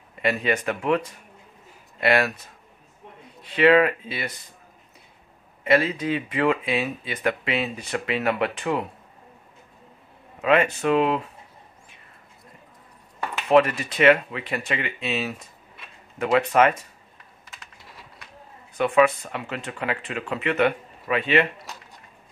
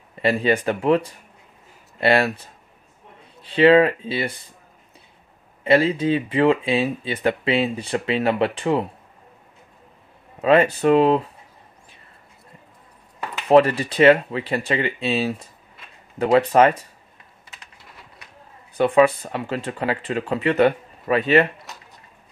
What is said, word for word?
and here's the boot, and here is L E D built-in is the pin. This is pin number two. Alright, so for the detail we can check it in the website. So first I'm going to connect to the computer right here.